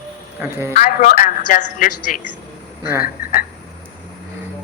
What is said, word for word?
Okay. Eyebrow and just lipsticks. Yeah.